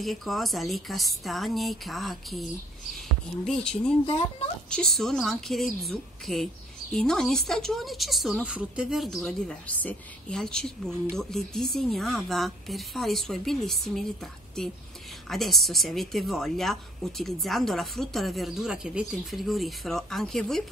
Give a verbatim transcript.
che cosa? Le castagne e i cachi. Invece in inverno ci sono anche le zucche. In ogni stagione ci sono frutta e verdura diverse e Alcibiades le disegnava per fare i suoi bellissimi ritratti. Adesso, se avete voglia, utilizzando la frutta e la verdura che avete in frigorifero, anche voi